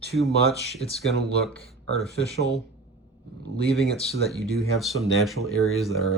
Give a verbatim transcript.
too much, it's going to look artificial. Leaving it so that you do have some natural areas that are